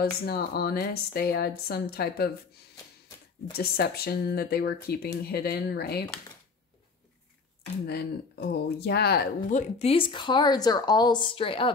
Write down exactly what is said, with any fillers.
was not honest. They had some type of deception that they were keeping hidden, right? And then, oh yeah, look, these cards are all straight up